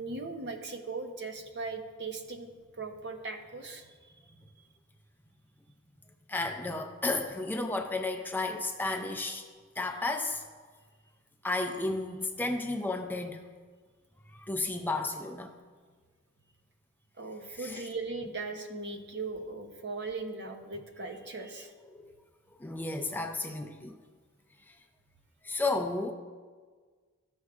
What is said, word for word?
New Mexico just by tasting proper tacos. And uh, you know what? When I tried Spanish tapas, I instantly wanted to see Barcelona. Oh, food really does make you uh, fall in love with cultures. Yes, absolutely. So,